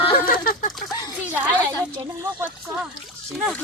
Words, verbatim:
Chị là ai vậy? Chị không có quật sao?